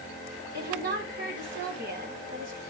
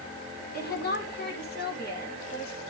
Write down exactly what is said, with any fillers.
It had not occurred to Sylvia that it was